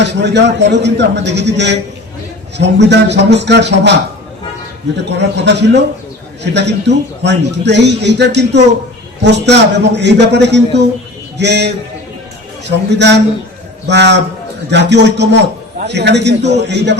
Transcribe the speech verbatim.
সরে যাওয়ার পরেও কিন্তু আমরা দেখেছি যে সংবিধান সংস্কার সভা যেটা করার কথা ছিল সেটা কিন্তু হয়নি। কিন্তু এই এইটার কিন্তু প্রস্তাব এবং এই ব্যাপারে কিন্তু যে সংবিধান বা জাতীয় ঐক্যমত সেখানে কিন্তু এই ব্যাপারে